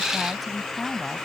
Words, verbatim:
try to be proud of